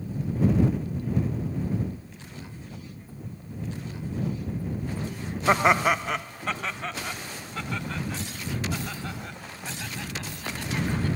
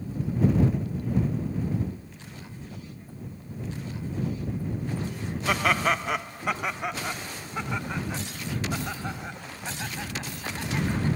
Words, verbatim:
(no speech)